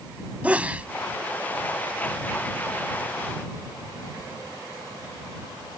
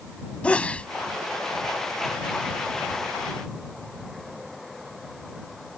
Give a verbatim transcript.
(no speech)